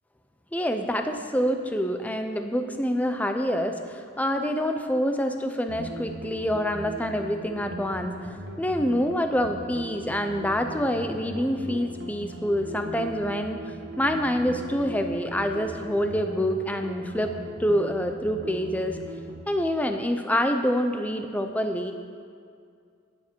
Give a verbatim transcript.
Yes, that is so true. And the books never hurry us. Uh, they don't force us to finish quickly or understand everything at once. They move at our pace, and that's why reading feels peaceful. Sometimes, when my mind is too heavy, I just hold a book and flip through, uh, through pages. And even if I don't read properly,